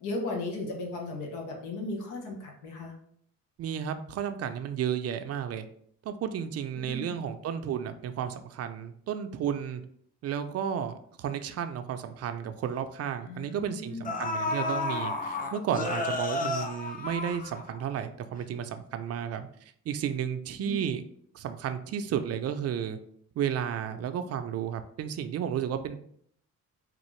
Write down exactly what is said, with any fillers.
เยอะกว่านี้ถึงจะเป็นความสำเร็จเราแบบนี้มันมีข้อจำกัดไหมคะมีครับข้อจำกัดนี่มันเยอะแยะมากเลยต้องพูดจริงๆในอืเรื่องของมต้นทุนน่ะเป็นความสำคัญต้นทุนแล้วก็คอนเน็กชันเนาะความสัมพันธ์กับคนรอบข้างอันนี้ก็เป็นสิ่งสำคัญเหมือนกันที่เราต้องมีเมื่อก่อนเราอาจจะมองว่ามันไม่ได้สำคัญเท่าไรแต่ความเป็นจริงมันสำคัญมากครับอีกสิ่งหนึ่งที่สำคัญที่สุดเลยก็คือเวลาแล้วก็ความรู้ครับเป็นสิ่งที่ผมรู้สึกว่าเป็น